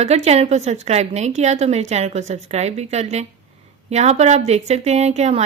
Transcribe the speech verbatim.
अगर चैनल को सब्सक्राइब नहीं किया तो मेरे चैनल को सब्सक्राइब भी कर लें। यहाँ पर आप देख सकते हैं कि हमारे